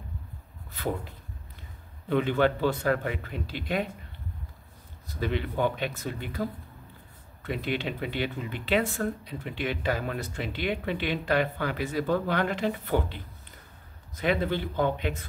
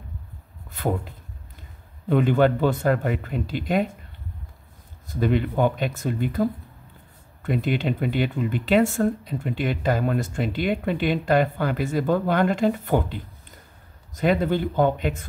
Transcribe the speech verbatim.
forty. We will divide both sides by twenty-eight. So the value of x will become twenty-eight, and twenty-eight will be cancelled, and twenty-eight times one is twenty-eight. twenty-eight times five is about one hundred forty. So here the value of x